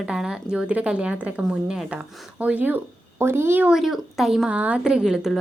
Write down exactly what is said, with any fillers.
ാണ് ജ്യോതിയുടെ കല്യാണത്തിനൊക്കെ മുന്നേ കേട്ടോ ഒരു ഒരേ ഒരു തൈ മാത്രമേ കിളുത്തുള്ളൂ.